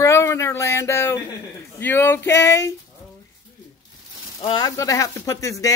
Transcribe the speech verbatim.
Over, Orlando. You okay? Oh, I'm gonna have to put this down.